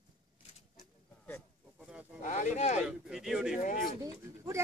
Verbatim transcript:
Ali nih, video di video.